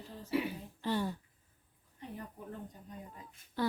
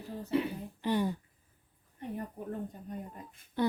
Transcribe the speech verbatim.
โทรศัพท์ไหนอือให้เขากดลงจากเขาอย่างไรอือ